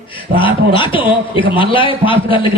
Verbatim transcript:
రావటం రావటం ఇక మళ్ళా పాస్టర్ గారి